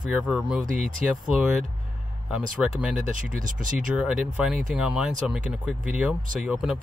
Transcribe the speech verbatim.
If you ever remove the A T F fluid, um, it's recommended that you do this procedure. I didn't find anything online, so I'm making a quick video. So you open up